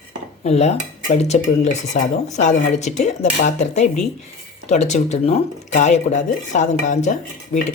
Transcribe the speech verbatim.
நல்லா வடித்த புழுங்கலரிசி சாதம் சாதம் வடிச்சிட்டு அந்த பாத்திரத்தை இப்படி தொடச்சி விட்டுடணும். காயக்கூடாது. சாதம் காய்ஞ்சால் வீட்டுக்கு